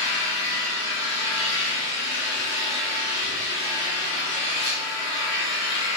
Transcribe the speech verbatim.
(no speech)